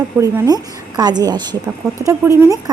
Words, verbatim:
পরিমাণে কাজে আসে বা কতটা পরিমাণে